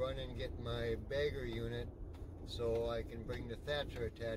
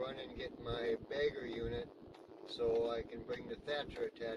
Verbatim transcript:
Run and get my bagger unit so I can bring the Thatcher attachment.